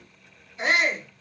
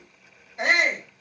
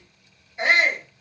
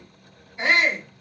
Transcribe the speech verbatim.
Hey